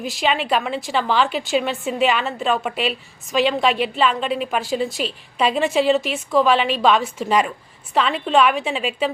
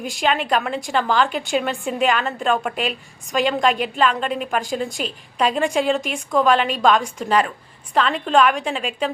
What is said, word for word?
విషయాన్ని గమనించిన market chairman సిందే ఆనందరావు పటేల్ స్వయంగా ఎడ్ల అంగడిని పరిశీలించి తగిన చర్యలు తీసుకోవాలని భావిస్తున్నారు. స్థానికులు ఆవేదన వ్యక్తం